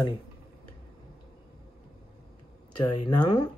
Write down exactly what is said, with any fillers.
Trời nắng